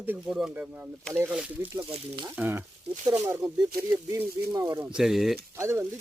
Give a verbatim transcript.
வீட்டுக்கு போடுவாங்க அந்த பழைய காலத்து வீட்டில் பார்த்தீங்கன்னா உத்தரமாக இருக்கும், பெரிய பீம் பீமாக வரும். சரி, அது வந்து